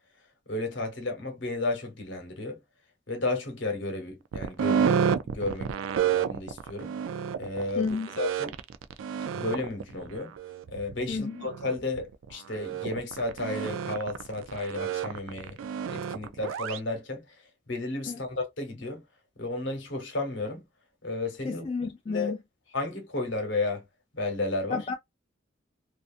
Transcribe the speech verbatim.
Öyle tatil yapmak beni daha çok dillendiriyor. Ve daha çok yer görebil yani görmek, görmek bunu da istiyorum. Ee, Hı. bu zaten böyle mümkün oluyor. Ee, Hı. beş yıl otelde işte yemek saati ayrı, kahvaltı saati ayrı, akşam yemeği, etkinlikler falan derken belirli bir standartta gidiyor. Ve ondan hiç hoşlanmıyorum. Ee, senin Kesinlikle. ülkende hangi koylar veya beldeler Ya var? ben